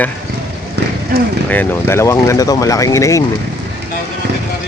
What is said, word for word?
Ayan o, dalawang ano to, malaking inahin.